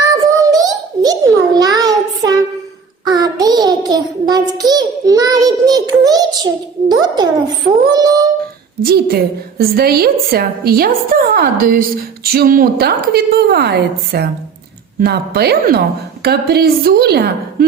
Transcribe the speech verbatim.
А вони відмовляються, а деяких батьків навіть не кличуть до телефону. Діти, здається, я здогадуюсь, чому так відбувається. Напевно, Капризуля